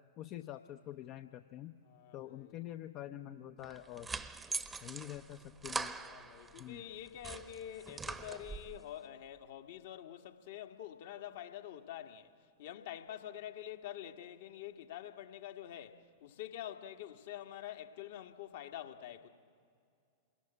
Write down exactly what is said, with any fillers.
उसी हिसाब से उसको डिज़ाइन करते हैं, तो उनके लिए भी फ़ायदेमंद होता है और सही रहता है सबके लिए। क्योंकि ये क्या है कि नेसेसरी हॉबीज़ और वो सब से हमको उतना ज़्यादा फ़ायदा तो होता नहीं है, ये हम टाइम पास वगैरह के लिए कर लेते हैं, लेकिन ये किताबें पढ़ने का जो है उससे क्या होता है कि उससे हमारा एक्चुअल में हमको फ़ायदा होता है कुछ।